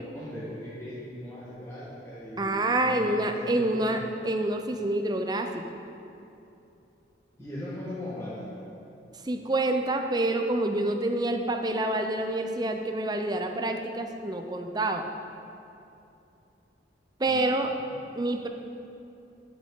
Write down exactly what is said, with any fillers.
Ah, en una, en una, en una oficina hidrográfica. Sí cuenta, pero como yo no tenía el papel aval de la universidad que me validara prácticas, no contaba. Pero mi,